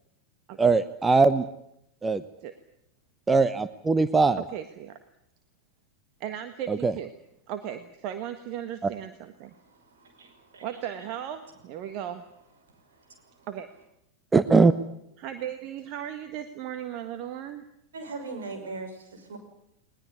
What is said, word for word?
Okay. All right, I'm, uh, all right, I'm twenty-five. Okay, sweetheart. And I'm fifty-two. Okay. Okay, so I want you to understand right. something. What the hell? Here we go. Okay. Hi, baby. How are you this morning, my little one? I'm having nightmares this morning.